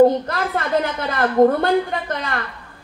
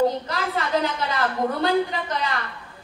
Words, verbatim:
ओंकार साधना करा, गुरुमंत्र करा,